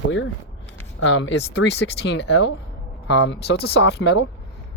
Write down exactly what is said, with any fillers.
clear. Um, it's three sixteen L, um, so it's a soft metal.